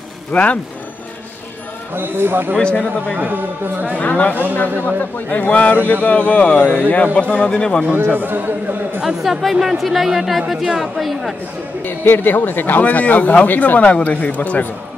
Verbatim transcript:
राम कोही छैन तपाईको उहाँहरूले त अब यहाँ बस्न नदिने भन्नुहुन्छ त अब सबै मान्छेलाई हटाएपछि आफै हट्छ पेट देखाउ न त्यो घाउ छ घाउ किन बनाएको रहेछ यो बच्चाको